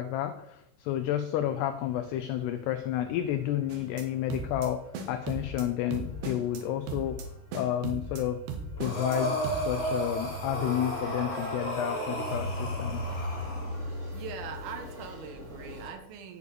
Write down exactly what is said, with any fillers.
that. So just sort of have conversations with the person, and if they do need any medical attention, then they would also um, sort of provide such an avenue for them to get that medical assistance. Yeah, I totally agree. I think